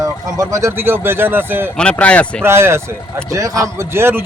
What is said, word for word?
খাম্বার বাজার দিকেও বেজান আছে, মানে প্রায় আছে প্রায় আছে। আর যে যে